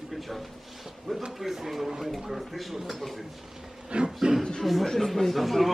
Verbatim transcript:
Печатку. Ми дописуємо на вимогу користуючого позицію.